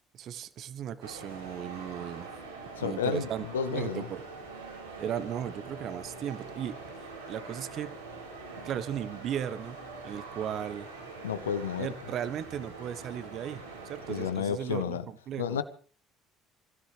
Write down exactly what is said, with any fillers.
Eso es, eso es una cuestión muy, muy, muy Son, eran dos interesante. meses. Por, era, no, yo creo que era más tiempo. Y la cosa es que, claro, es un invierno en el cual No puedes eh, nadar. realmente no puedes salir de ahí, ¿cierto? Ese Entonces es, no hay ese es lo, opción, lo nada. No, complejo. nada.